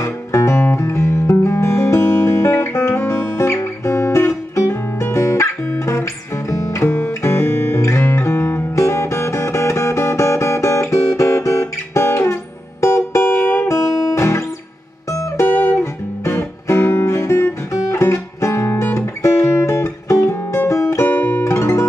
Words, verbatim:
(no speech)